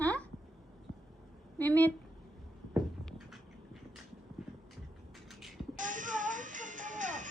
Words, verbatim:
Ha? Mehmet.